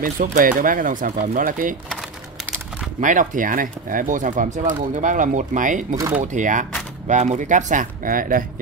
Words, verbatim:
Bên shop về cho bác cái dòng sản phẩm đó là cái máy đọc thẻ này. Đấy, bộ sản phẩm sẽ bao gồm cho bác là một máy, một cái bộ thẻ và một cái cáp sạc. Đấy, đây